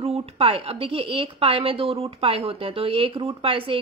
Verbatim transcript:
Root pi. अब देखिए एक पाई में दो रूट पाई होते हैं, तो एक रूट पाई से